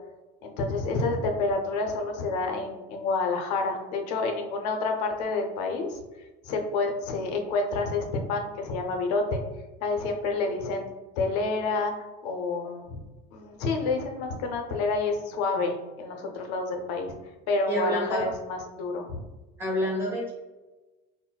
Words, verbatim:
Entonces, esa temperatura solo se da en, en Guadalajara. De hecho, en ninguna otra parte del país se puede, se encuentras este pan que se llama virote. Casi siempre le dicen telera o mm, sí, le dicen más que una telera y es suave en los otros lados del país, pero en Y Guadalajara hablando, es más duro. hablando de